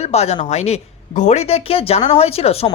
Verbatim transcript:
বাজানো হয়নি, ঘড়ি দেখিয়ে জানানো হয়েছিল সময়।